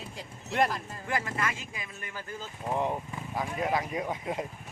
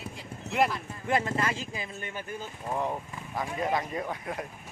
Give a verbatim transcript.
เพื่อนเพื่อนมันท้ายิกไงมันเลยมาซื้อรถอ๋อตังค์เยอะตังค์เยอะเลย